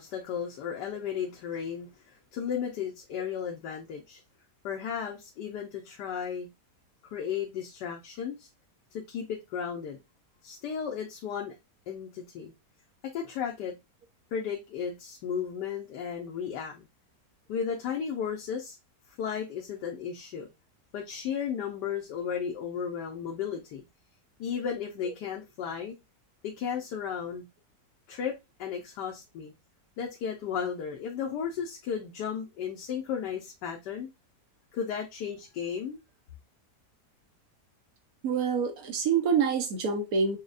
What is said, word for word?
obstacles or elevated terrain to limit its aerial advantage, perhaps even to try create distractions to keep it grounded. Still, it's one entity. I can track it, predict its movement, and react. With the tiny horses, flight isn't an issue, but sheer numbers already overwhelm mobility. Even if they can't fly, they can surround, trip, and exhaust me. Let's get wilder. If the horses could jump in synchronized pattern, could that change game? Well, synchronized jumping